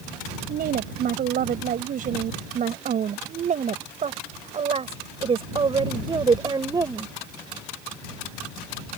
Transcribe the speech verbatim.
Name it, my beloved, my usually my own. Name it, but alas, it is already yielded our name.